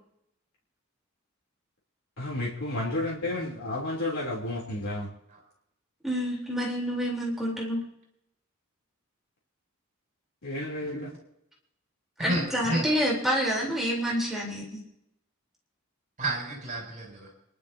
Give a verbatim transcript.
అహా! మీకు మంచోడంటే ఆ మంచోడిలాగా అర్థమవుతుందా? హ్మ్. మరి నువ్వేమనుకుంటున్నావు? ఏం లేదిక. అంటే క్లారిటీగా చెప్పాలి గదా! నువ్వు ఏ మనిషి అనేది. ఆయనకి క్లారిటీ లేదు గదా!